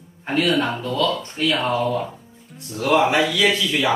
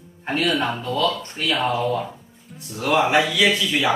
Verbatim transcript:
韩定的朗读，你好啊。是哇，那你也提学家。